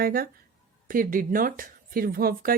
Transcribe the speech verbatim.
आएगा, फिर did not, फिर वर्ब का